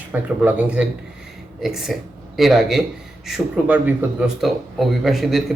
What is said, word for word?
Microblogging site এক্সে। এর আগে শুক্রবার বিপদগ্রস্ত অভিবাসীদেরকে